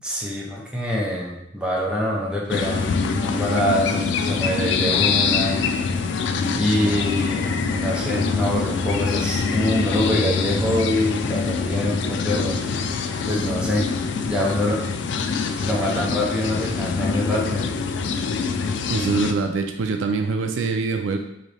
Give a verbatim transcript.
Sí, porque valoran a uno le pegan un, un balazo y se muere ahí de una. Y no sé, me aburre un poco. Eso es como uno lo veía de hobby, también bien, pero pues no sé, ya uno lo matan rápido, no se cansa muy rápido. Eso es verdad. De hecho, pues yo también juego ese videojuego.